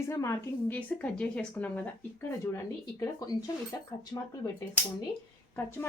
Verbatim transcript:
ఈజీగా మార్కింగ్ గీసి కట్ చేసేసుకున్నాం కదా, ఇక్కడ చూడండి ఇక్కడ కొంచెం ఇట్లా ఖర్చు మార్కులు పెట్టేసుకోండి. ఖర్చు